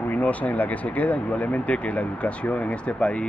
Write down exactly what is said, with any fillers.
ruinosa en la que se queda, indudablemente que la educación en este país